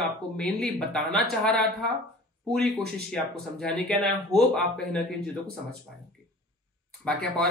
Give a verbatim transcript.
आपको मेनली बताना चाह रहा था, पूरी कोशिश की आपको समझाने की, एंड आई होप आप कहीं ना कहीं चीजों को समझ पाएंगे। बाकी आप